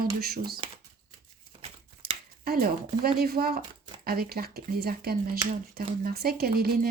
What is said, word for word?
de choses. Alors, on va aller voir avec les arcanes majeures du tarot de Marseille quelle est l'énergie